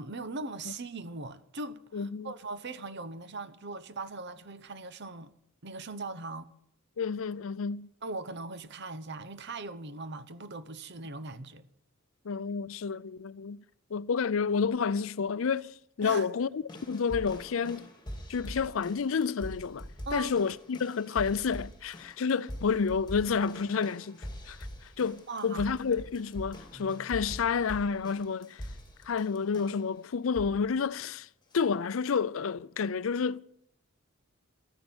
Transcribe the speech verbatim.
没有那么吸引我。就如果嗯说非常有名的，像如果去巴塞罗那就会看那个圣那个圣教堂，嗯哼嗯哼那我可能会去看一下，因为太有名了嘛，就不得不去的那种感觉。嗯，是的，明白明白。我我感觉我都不好意思说，因为你知道我工作是做那种偏就是偏环境政策的那种嘛，但是嗯，我是一个很讨厌自然，就是我旅游我对自然不是很感兴趣，就我不太哇，会去什么什么看山啊，然后什么看什么那种什么瀑布那种，我就觉得对我来说就呃感觉就是